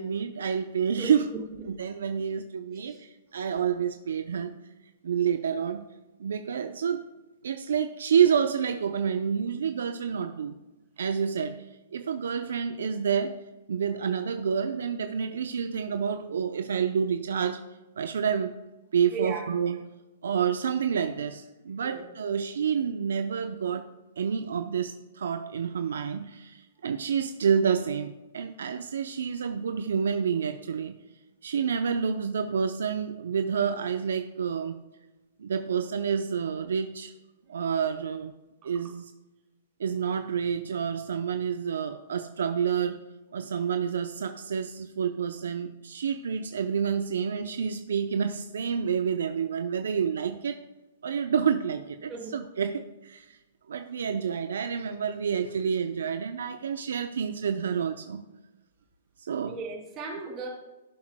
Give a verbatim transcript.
meet, I'll pay him. Then when he used to meet, I always paid her later on. Because so it's like she's also like open minded. Usually girls will not do. As you said. If a girlfriend is there with another girl, then definitely she'll think about, oh, if I'll do recharge, why should I pay for Yeah. her or something like this. But uh, she never got any of this thought in her mind, and she's still the same. And I'll say she is a good human being actually. She never looks the person with her eyes like um, the person is uh, rich or uh, is is not rich, or someone is uh, a struggler, or someone is a successful person. She treats everyone same, and she speak in a same way with everyone, whether you like it or you don't like it, it's okay. But we enjoyed, I remember we actually enjoyed, and I can share things with her also. So Yes, some girls.